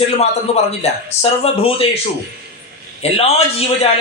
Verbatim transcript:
മാത്രം എന്ന് പറഞ്ഞില്ല, സർവഭൂതേഷു എല്ലാ ജീവജാല